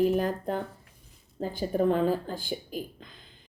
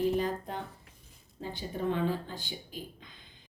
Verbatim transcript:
ഇല്ലാത്ത നക്ഷത്രമാണ് അശ്വതി.